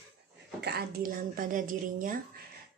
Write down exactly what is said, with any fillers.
keadilan pada dirinya